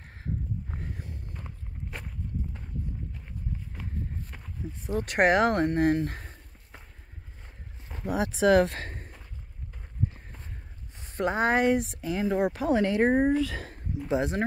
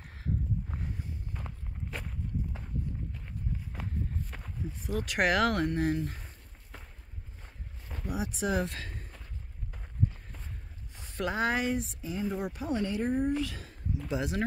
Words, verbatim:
This little trail, and then lots of flies and or pollinators buzzing around.